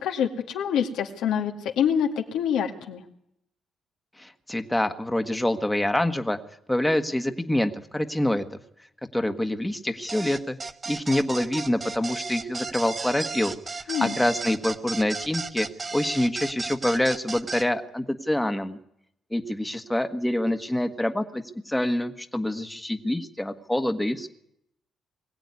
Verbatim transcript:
Скажи, почему листья становятся именно такими яркими? Цвета вроде желтого и оранжевого появляются из-за пигментов, каротиноидов, которые были в листьях все лето. Их не было видно, потому что их закрывал хлорофилл, а М, красные и пурпурные оттенки осенью чаще всего появляются благодаря антоцианам. Эти вещества дерево начинает вырабатывать специально, чтобы защитить листья от холода и.